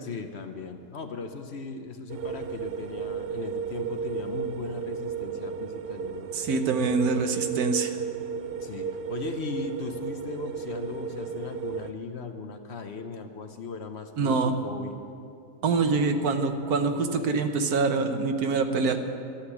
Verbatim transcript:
Sí, también. No, pero eso sí, eso sí para que yo tenía, en ese tiempo tenía muy buena resistencia física. Yo. Sí, también de resistencia. Sí. Oye, ¿y tú estuviste boxeando, boxeaste en alguna liga, alguna academia, algo así, o era más como un No, hobby? aún no llegué cuando, cuando justo quería empezar eh, mi primera pelea.